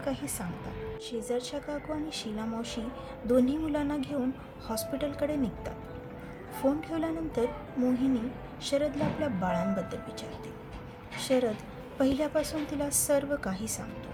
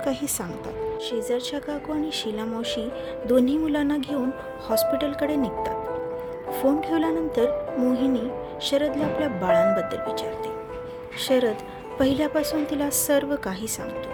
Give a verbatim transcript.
काही सांगतात. शेजारच्या काकू आणि शीला मावशी दोन्ही मुलांना घेऊन हॉस्पिटलकडे निघतात. फोन ठेवल्यानंतर मोहिनी शरदला आपल्या बाळांबद्दल विचारते. शरद पहिल्यापासून तिला सर्व काही सांगतो.